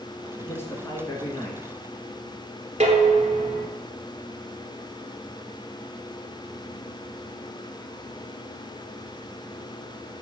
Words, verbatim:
Just the five every night.